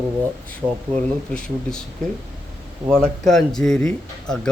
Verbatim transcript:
shop വരുന്നത് Thrissur district Vadakkanchery അക